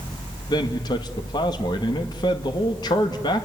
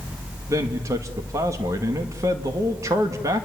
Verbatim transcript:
Then he touched the plasmoid and it fed the whole charge back